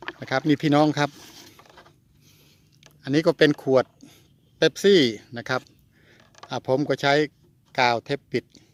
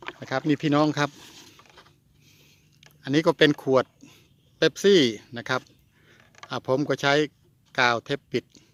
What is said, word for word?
นะครับนี่พี่น้องครับอันนี้ก็เป็นขวดเป๊ปซี่นะครับผมก็ใช้กาวเทปปิด